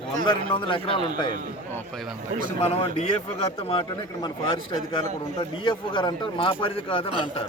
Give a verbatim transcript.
వంద రెండు వందల ఎకరాలు ఉంటాయండి. ఇప్పుడు మనం డిఎఫ్ఓ గారితో మాట్లాడి ఇక్కడ మన ఫారెస్ట్ అధికారులు కూడా ఉంటారు. డిఎఫ్ఓ గారు అంటారు మా పరిధి కాదని అంటారు.